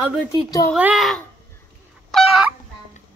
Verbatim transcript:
Un petit horaire.